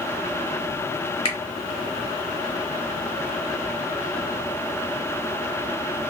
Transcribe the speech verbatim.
(no speech)